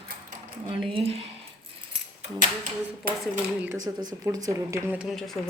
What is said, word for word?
आणि जसं जसं पॉसिबल होईल तसं तसं पुढचं रुटीन मी तुमच्यासोबत